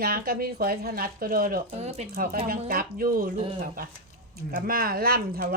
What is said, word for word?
ยางก็มีคอยถนัดก็โดดเออเป็นเขาก็ยังจับอยู่ลูกเขาก็กับมาล่ำถว